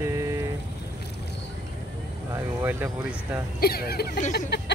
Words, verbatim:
ভাই মোবাইলটা পড়িস না।